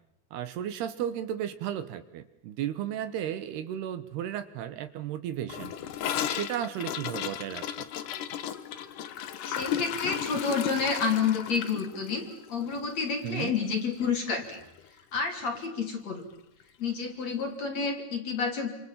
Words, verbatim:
আর শরীর স্বাস্থ্যও কিন্তু বেশ ভালো থাকবে। দীর্ঘমেয়াদে এগুলো ধরে রাখার একটা মোটিভেশন, সেটা আসলে কিভাবে বজায় রাখবো? সেক্ষেত্রে ছোট অর্জনের আনন্দকে গুরুত্ব দিন। অগ্রগতি দেখলে হুম। নিজেকে পুরস্কার দিন। আর শখে কিছু করুন। নিজের পরিবর্তনের ইতিবাচক